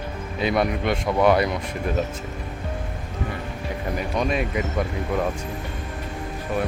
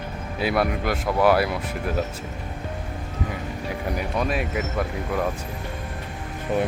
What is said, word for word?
এই মানুষগুলো সবাই মসজিদে যাচ্ছে। হ্যাঁ, এখানে অনেক গাড়ি পার্কিং করা আছে। সবাই